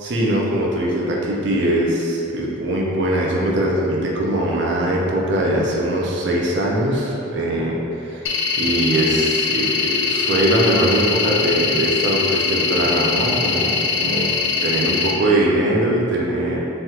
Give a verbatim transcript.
Sí, no, como tú dices, TachiPi es, es muy buena. Eso me transmite como a una época de hace unos seis años. eh, y es, eh, fue las mejores épocas de, de esta, de este programa, ¿no? Como, como tener un poco de dinero y tener